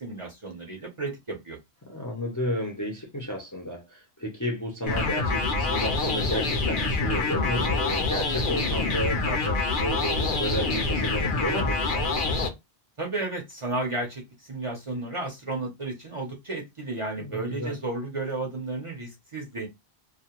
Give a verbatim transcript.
simülasyonlarıyla pratik yapıyor. Ha, anladım. Değişikmiş aslında. Peki bu sanal gerçeklik simülasyonu gerçekten işe yarıyor mu? Gerçek ortamda karşılaştığımız zorlukları insanı yanıltıyorlar mı? Tabii evet, sanal gerçeklik simülasyonları astronotlar için oldukça etkili. Yani Hı, böylece güzel. zorlu görev adımlarını risksiz de